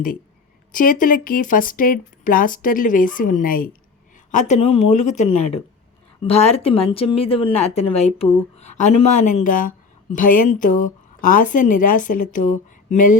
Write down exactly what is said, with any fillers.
చేతులకి first aid ప్లాస్టర్లు వేసి ఉన్నాయి. అతను మూలుగుతున్నాడు. భారతి మంచం మీద ఉన్న అతని వైపు అనుమానంగా, భయంతో, ఆశ నిరాశలతో మెల్ల